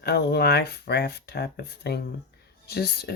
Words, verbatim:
a life raft type of thing. Just